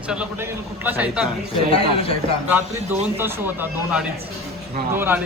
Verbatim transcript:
पिक्चरला कुठे गेलो कुठला शैतान रात्री दोनचा शो होता दोन अडीच दोन अडीच